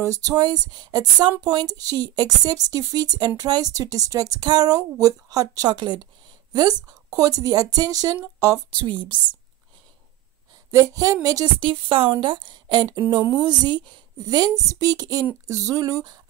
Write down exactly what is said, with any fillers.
Carol's toys. At some point, she accepts defeat and tries to distract Carol with hot chocolate. This caught the attention of Tweebs. The Her Majesty founder and Nomuzi then speak in Zulu